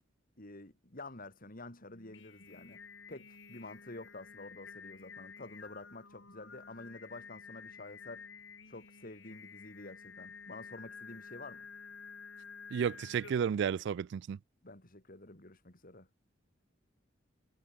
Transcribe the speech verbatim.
e, yan versiyonu, yan çarı diyebiliriz yani. Pek bir mantığı yoktu aslında orada o seriyi uzatmanın. Tadında bırakmak çok güzeldi ama yine de baştan sona bir şaheser. Çok sevdiğim bir diziydi gerçekten. Bana sormak istediğin bir şey var mı? Yok, teşekkür ederim değerli sohbetin için. Ben teşekkür ederim. Görüşmek üzere.